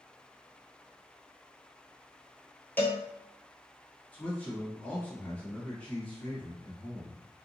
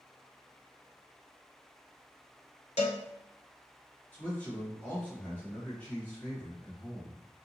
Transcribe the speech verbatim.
Switzerland also has another cheese favorite at home.